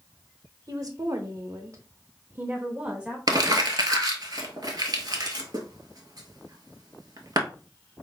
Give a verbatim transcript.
He was born in England. He never was out there.